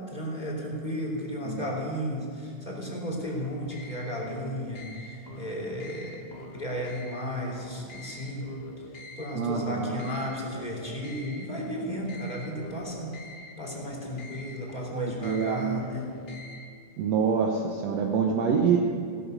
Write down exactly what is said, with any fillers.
É tranquilo, queria umas galinhas. Sabe, eu sempre gostei muito de criar galinha, é, criar animais, assim. Põe umas duas vaquinhas lá pra se divertir. E vai vivendo, cara. A vida passa, passa mais tranquila, passa mais devagar, né? Nossa Senhora, é bom demais. E